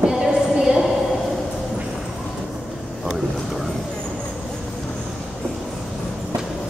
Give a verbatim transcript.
I'll leave it there.